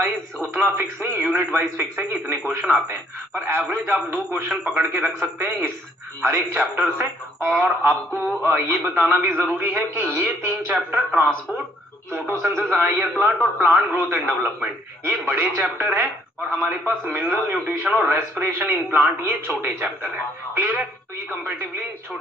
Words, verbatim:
Wise उतना fix नहीं, unit wise fix है कि इतने क्वेश्चन आते हैं, पर एवरेज आप दो क्वेश्चन पकड़ के रख सकते हैं इस हर एक चैप्टर से। और आपको ये बताना भी जरूरी है कि ये तीन chapter transport, photosynthesis higher plant और प्लांट ग्रोथ एंड डेवलपमेंट ये बड़े चैप्टर हैं, और हमारे पास मिनरल न्यूट्रिशन और रेस्पिरेशन इन प्लांट ये छोटे चैप्टर हैं। क्लियर है? तो ये कंपैरेटिवली छोटे